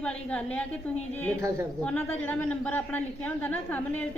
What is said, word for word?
ਵਾਲੀ ਗੱਲ ਆ ਕਿ ਤੁਸੀਂ ਜੇ ਉਹਨਾਂ ਦਾ ਜਿਹੜਾ ਮੈਂ ਨੰਬਰ ਆਪਣਾ ਲਿਖਿਆ ਹੁੰਦਾ ਨਾ ਸਾਹਮਣੇ